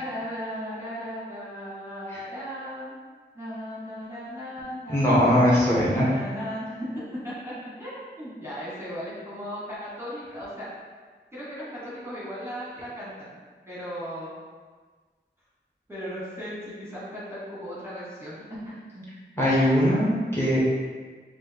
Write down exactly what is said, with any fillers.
No, no me suena. Ya, eso igual es como católica, o sea, creo que los católicos igual la, la cantan, pero, pero no sé si quizás cantan como otra versión. Hay una que